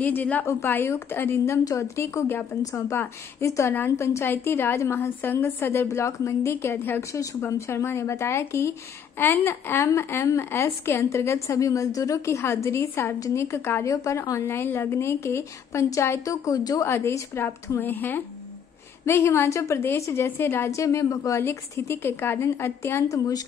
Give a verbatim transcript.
ये जिला उपायुक्त अरिंदम चौधरी को ज्ञापन सौंपा। इस दौरान पंचायती राज महासंघ सदर ब्लॉक मंडी के अध्यक्ष शुभम शर्मा ने बताया कि एन एम एम एस के अंतर्गत सभी मजदूरों की हाजिरी सार्वजनिक कार्यों पर ऑनलाइन लगने के पंचायतों को जो आदेश प्राप्त हुए हैं वे हिमाचल प्रदेश जैसे राज्य में भौगोलिक स्थिति के कारण अत्यंत मुश्किल